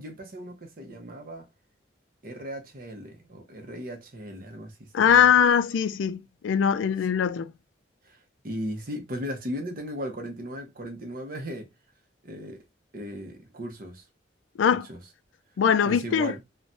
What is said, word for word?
Yo empecé uno que se llamaba R H L o R I H L, algo así se llamaba. Ah, sí, sí, en, o- en el otro. Y sí, pues mira, siguiente tengo igual cuarenta y nueve, cuarenta y nueve eh, eh, cursos Ah, hechos. bueno, Pues ¿viste? igual.